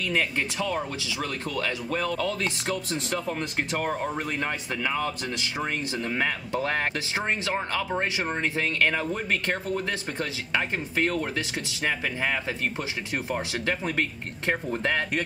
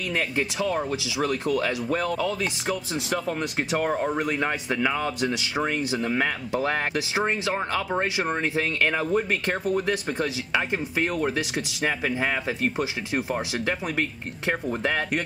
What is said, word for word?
V-neck guitar, which is really cool as well. All these sculpts and stuff on this guitar are really nice. The knobs and the strings and the matte black. The strings aren't operational or anything, and I would be careful with this because I can feel where this could snap in half if you pushed it too far, so definitely be careful with that. You